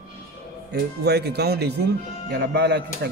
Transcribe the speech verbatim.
Vous voyez que quand on dézoome, il y a la barre là qui